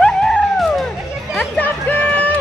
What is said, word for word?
Woohoo! That's so good!